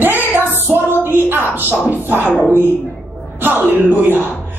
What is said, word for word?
They that swallow thee up shall be far away. Hallelujah.